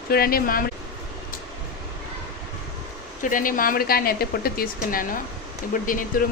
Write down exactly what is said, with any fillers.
చూడండి మామిడి చూడండి మామిడికాయని అయితే పొట్టు తీసుకున్నాను. ఇప్పుడు దీన్ని తురుము